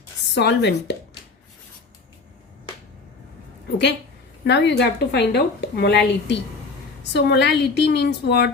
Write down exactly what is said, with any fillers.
solvent. Okay, now you have to find out molality. So molality means what?